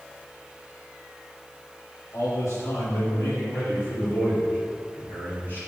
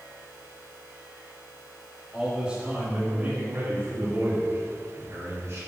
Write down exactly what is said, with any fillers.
All this time they were making ready for the voyage, preparing the ship.